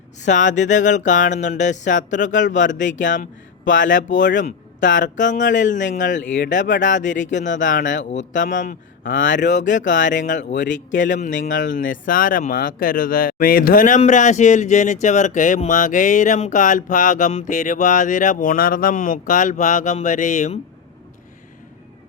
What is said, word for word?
സാധ്യതകൾ കാണുന്നുണ്ട്. ശത്രുക്കൾ വർദ്ധിക്കാം. പലപ്പോഴും തർക്കങ്ങളിൽ നിങ്ങൾ ഇടപെടാതിരിക്കുന്നതാണ് ഉത്തമം. ആരോഗ്യകാര്യങ്ങൾ ഒരിക്കലും നിങ്ങൾ നിസ്സാരമാക്കരുത്. മിഥുനം രാശിയിൽ ജനിച്ചവർക്ക് മകയിരം കാൽഭാഗം, തിരുവാതിര പുണർന്നം മുക്കാൽ ഭാഗം വരെയും